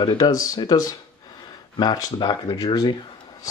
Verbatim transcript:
But it does, it does match the back of the jersey.